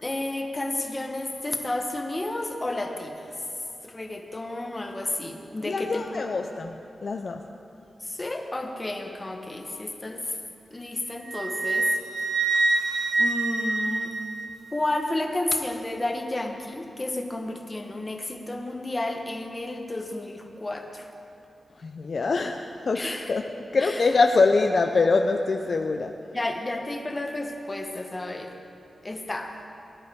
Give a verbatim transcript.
Eh, ¿canciones de Estados Unidos o latinas? Reggaetón o algo así. ¿De Las qué dos te... me gustan, las dos. Sí, ok, ok, ok. Si estás lista, entonces. mm, ¿Cuál fue la canción de Daddy Yankee que se convirtió en un éxito mundial en el dos mil cuatro? Ya, creo que es gasolina, pero no estoy segura. Ya, ya te di las respuestas, a ver. Está